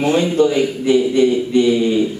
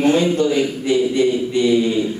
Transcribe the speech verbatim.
momento de, de, de, de